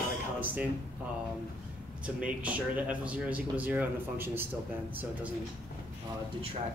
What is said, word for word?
a constant um, to make sure that f of zero is equal to zero and the function is still bent, so it doesn't uh, detract